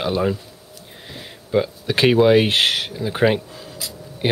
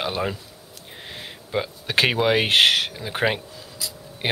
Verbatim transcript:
alone. But the keyways and the crank,